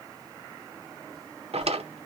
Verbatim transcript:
(no speech)